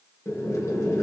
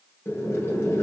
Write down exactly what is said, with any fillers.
(no speech)